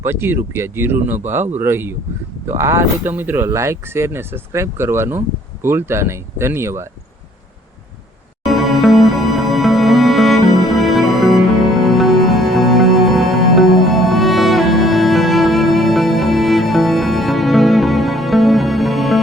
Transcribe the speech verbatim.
પચીસ રૂપિયા જીરુનો ભાવ રહ્યો. તો આ હતું તો મિત્રો, લાઇક શેર ને સબસ્ક્રાઈબ કરવાનું ભૂલતા નહીં. ધન્યવાદ.